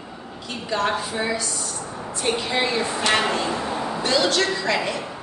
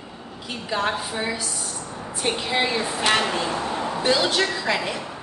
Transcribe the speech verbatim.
Keep God first. Take care of your family. Build your credit.